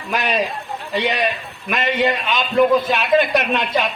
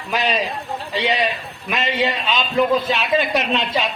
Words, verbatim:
मैं ये मैं ये आप लोगों से आग्रह करना चाहता